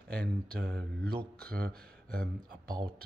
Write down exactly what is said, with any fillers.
and uh, look uh, um, about